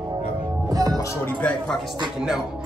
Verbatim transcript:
My shorty back pocket sticking out.